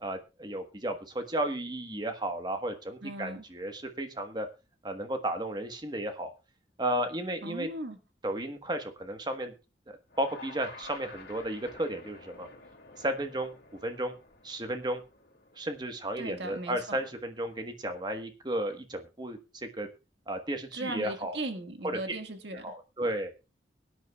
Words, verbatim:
呃，有比较不错教育意义也好啦，或者整体感嗯。觉是非常的，呃，能够打动人心的也好。呃，因为因为哦。抖音、快手可能上面呃，包括 B 站上面很多的一个特点就是什么？三分钟、五分钟、十分钟，甚至长一对的，点的二没错。三十分钟给你讲完一个一整部这个，呃，电视剧这样的一个也好，电影、一个或者电电视剧。影也好，对。